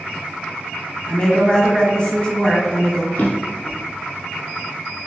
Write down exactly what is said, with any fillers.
I may go rather recklessly to work. I may go